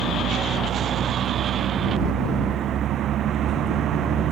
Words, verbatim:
(no speech)